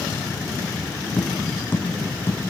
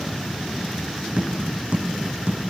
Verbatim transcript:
(no speech)